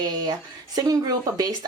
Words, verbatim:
a singing group based